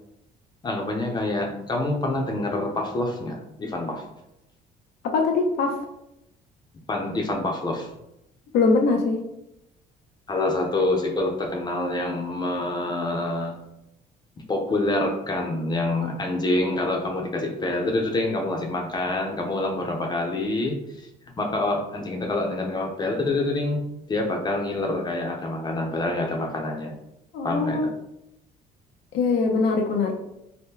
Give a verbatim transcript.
Anggapannya kayak, kamu pernah dengar Pavlov nggak? Ivan Pavlov. Apa tadi? Pav? Ivan, Ivan Pavlov. Belum pernah sih. Salah satu psikolog terkenal yang mempopulerkan yang anjing kalau kamu dikasih bel, itu yang kamu kasih makan, kamu ulang beberapa kali, maka anjing itu kalau dengan kamu bel, dia bakal ngiler kayak ada makanan, padahal nggak ada makanannya. Paham nggak? Iya, iya, menarik, menarik.